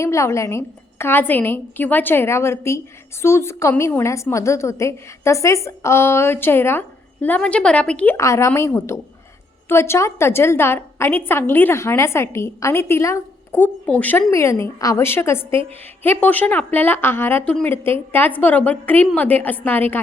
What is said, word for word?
Cream लावल्याने खाज येणे किंवा चेहऱ्यावरती सूज कमी होण्यास मदत होते. तसेच चेहऱ्याला म्हणजे बऱ्यापैकी आरामही होतो. त्वचा तजेलदार आणि चांगली राहण्यासाठी आणि तिला खूप पोषण मिळणे आवश्यक असते. हे पोषण आपल्याला आहारातून मिळते. त्याचबरोबर क्रीममध्ये असणारे काही